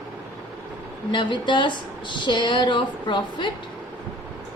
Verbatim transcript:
Navita's share of profit